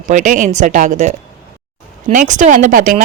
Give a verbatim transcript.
போய்ட்டு இன்சர்ட் ஆகுது. நெக்ஸ்ட் வந்து பாத்தீங்கன்னா